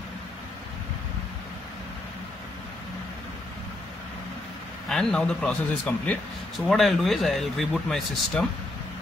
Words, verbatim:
And now the process is complete. So what I will do is I will reboot my system.